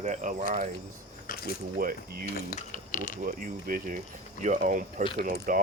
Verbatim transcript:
that aligns with what you with what you vision your own personal dog